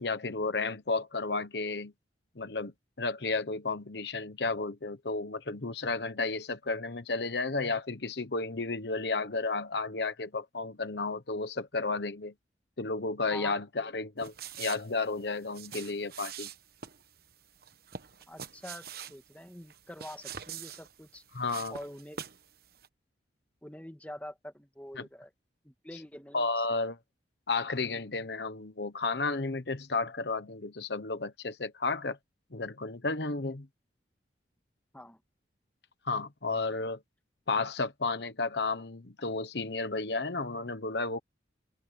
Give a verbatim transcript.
या फिर वो रैंप वॉक करवा के मतलब रख लिया कोई कंपटीशन, क्या बोलते हो? तो मतलब दूसरा घंटा ये सब करने में चले जाएगा, या फिर किसी को इंडिविजुअली अगर आ, आगे आके परफॉर्म करना हो तो वो सब करवा देंगे, तो लोगों का हाँ। यादगार एकदम यादगार हो जाएगा उनके लिए ये पार्टी। अच्छा सोच रहे हैं, करवा सकते हैं ये सब कुछ। हाँ और उन्हें उन्हें भी ज्यादातर वो भूलेंगे नहीं। और आखिरी घंटे में हम वो खाना अनलिमिटेड स्टार्ट करवा देंगे, तो सब लोग अच्छे से खाकर घर को निकल जाएंगे। हाँ हाँ। और पास छपवाने का काम तो वो सीनियर भैया है ना, उन्होंने बोला है वो